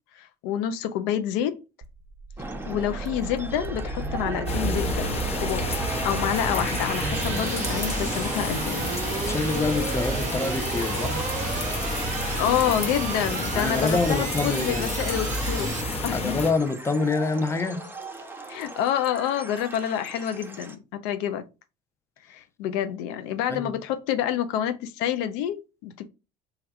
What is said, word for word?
ونُص كوباية زيت، ولو في زبدة بتحُط معلقتين زبدة كبار أو معلقة واحدة على حسب برضه أنت عايز تسلّقها قد إيه. شكلِك بقى بتجرّبي الطريقة دي كتير صح؟ آه جدًا، ده أنا هاجرّبها وأنا جرّبتها في كل متطمن يعني، المسائل والفطور. هاجرّبها وأنا متطمن يعني أهم حاجة؟ آه، آه، آه، جرّبها لا، لأ حلوة جدًا، هتعجبك بجد يعني. بعد ما حلو. بتحُط بقى المكونات السايلة دي بت